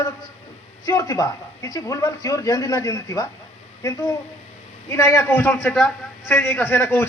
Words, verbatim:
sure थिबा किसी भूल भाल सियोर जेंदी ना जेंदी थिबा किंतु इन आया कहउछन सेटा से एक से ना कहउछ